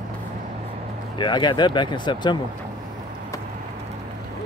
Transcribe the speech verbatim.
Yeah, I got that back in September.